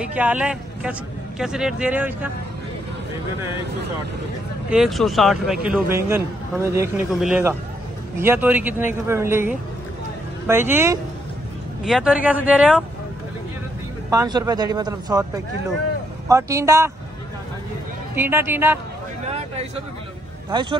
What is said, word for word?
क्या हाल है, कैसे कैसे रेट दे रहे हो इसका? बैंगन है एक सौ साठ रुपये एक सौ साठ रुपये किलो बैंगन हमें देखने को मिलेगा। घिया तोरी कितने रुपये मिलेगी भाई जी? घिया तोरी कैसे दे रहे हो? पाँच सौ रुपये धड़ी, मतलब सौ रुपये किलो। और टींडा टींडा टींडा ढाई सौ ढाई सौ